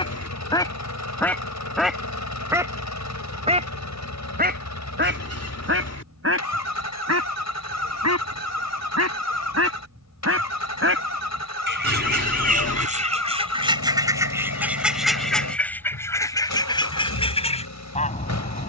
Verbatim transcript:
(no speech)